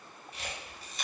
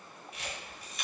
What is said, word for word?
(no speech)